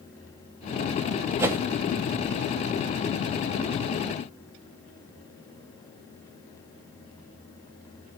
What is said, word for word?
(no speech)